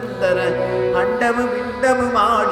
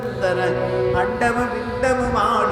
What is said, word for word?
அண்டமும் விண்டமும் ஆடி